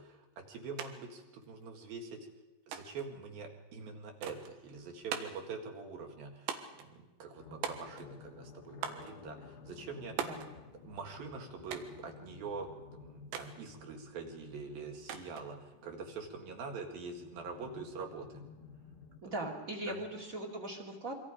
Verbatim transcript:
А тебе, может быть, тут нужно взвесить, зачем мне именно это, или зачем мне вот этого уровня, как вот мы про машины, когда с тобой говорим, да, зачем мне машина, чтобы от нее искры сходили или сияло, когда все, что мне надо, это ездить на работу и с работы. Да, или да. я буду всю в эту машину вкладывать,